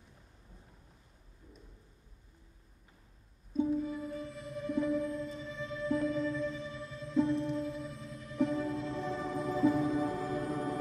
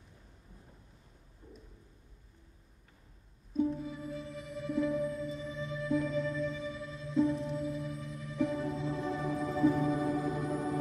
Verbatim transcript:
(no speech)